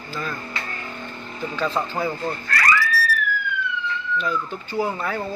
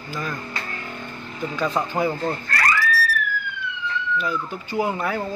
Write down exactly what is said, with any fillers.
nè chùm cà sọ thôi bọn tôi này của tốp chua hôm nay bọn